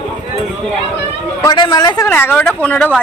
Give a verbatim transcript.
ওটাই মেলা এখন এগারোটা পনেরো বাজে।